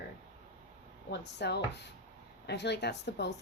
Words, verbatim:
oneself. And I feel like that's the both